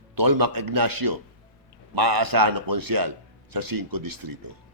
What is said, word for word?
Tolmac Ignacio, maaasahan na konsyal sa singko distrito.